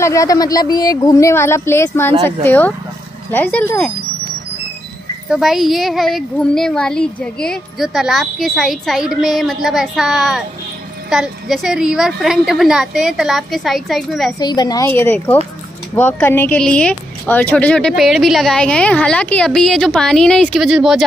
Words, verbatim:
लग रहा था, मतलब ये घूमने वाला प्लेस मान सकते हो। लाइट जल रहा है तो भाई ये है एक घूमने वाली जगह जो तालाब के साइड साइड में, मतलब ऐसा तल जैसे रिवर फ्रंट बनाते हैं तालाब के साइड साइड में वैसे ही बना है। ये देखो वॉक करने के लिए और छोटे छोटे पेड़ भी लगाए गए हैं। हालांकि अभी ये जो पानी ना इसकी वजह से बहुत